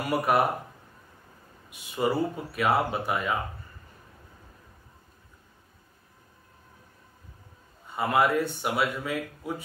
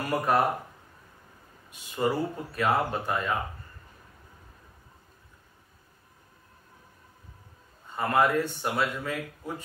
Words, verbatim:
ब्रह्म का स्वरूप क्या बताया। हमारे समझ में कुछ